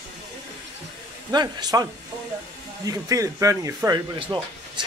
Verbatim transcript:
No, it's fine. You can feel it burning your throat, but it's not